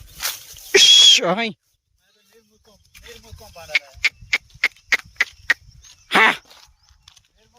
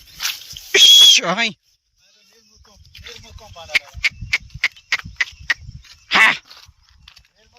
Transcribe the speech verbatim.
Ay. Ha.